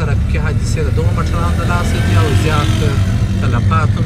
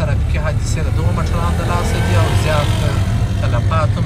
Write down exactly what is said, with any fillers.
ترافیکي حادثې د دغو موټرانو د لاسه دي او زیات تلفات